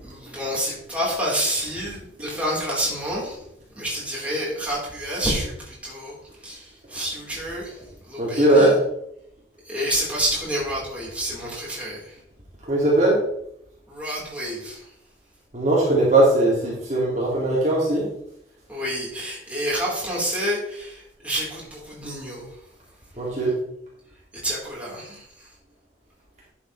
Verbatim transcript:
Bon, c'est pas facile de faire un classement, mais je te dirais rap U S, je suis plutôt Future, Lil Baby. Okay, ouais. Et je sais pas si tu connais Rod Wave, c'est mon préféré. Comment il s'appelle? Rod Wave. Non, je connais pas, c'est rap américain aussi? Oui, et rap français, j'écoute beaucoup de Nino. Ok. Et Tiakola.